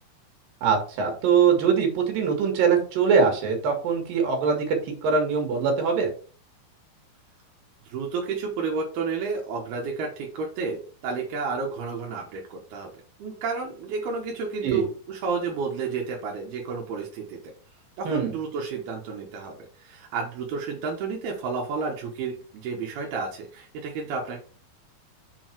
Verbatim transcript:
আচ্ছা, তো যদি প্রতিদিন নতুন চ্যালেঞ্জ চলে আসে, তখন কি অগ্রাধিকার ঠিক করার নিয়ম বদলাতে হবে? দ্রুত কিছু পরিবর্তন এলে অগ্রাধিকার ঠিক করতে তালিকা আরো ঘন ঘন আপডেট করতে হবে। উম, কারণ যে কোনো কিছু জি। কিন্তু সহজে বদলে যেতে পারে যে কোনো পরিস্থিতিতে। তখন হুম। দ্রুত সিদ্ধান্ত নিতে হবে। আর দ্রুত সিদ্ধান্ত নিতে ফলাফল আর ঝুঁকির যে বিষয়টা আছে, এটা কিন্তু আপনার